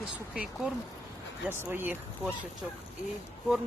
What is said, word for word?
Сухий корм для своїх кошечок і корм